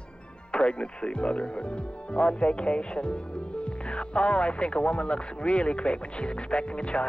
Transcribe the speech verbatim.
Pregnancy, motherhood. On vacation. Oh, I think a woman looks really great when she's expecting a child.